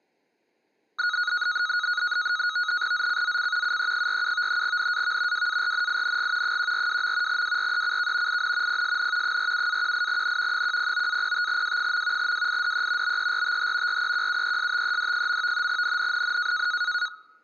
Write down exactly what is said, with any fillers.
(no speech)